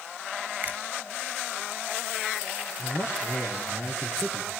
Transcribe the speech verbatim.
Not really, I can sit it.